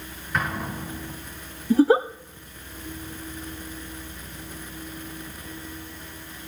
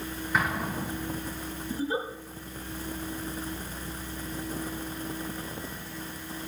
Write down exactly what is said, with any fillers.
(no speech)